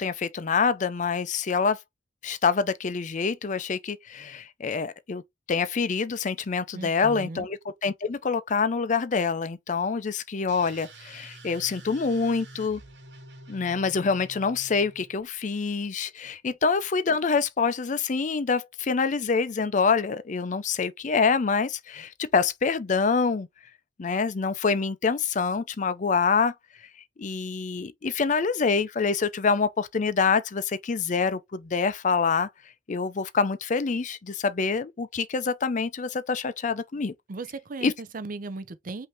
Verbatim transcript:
tenha feito nada, mas se ela estava daquele jeito, eu achei que, eh, eu tenha ferido o sentimento dela, então Uhum. me co tentei me colocar no lugar dela. Então eu disse que: "Olha, eu sinto muito, né, mas eu realmente não sei o que que eu fiz". Então eu fui dando respostas assim, ainda finalizei dizendo: "Olha, eu não sei o que é, mas te peço perdão, né, não foi minha intenção te magoar". E e finalizei, falei: "Se eu tiver uma oportunidade, se você quiser ou puder falar, eu vou ficar muito feliz de saber o que que exatamente você está chateada comigo". Você E conhece essa amiga há muito tempo?